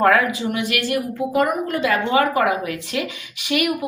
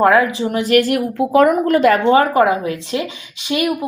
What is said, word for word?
করার জন্য যে যে উপকরণগুলো ব্যবহার করা হয়েছে সেই উপ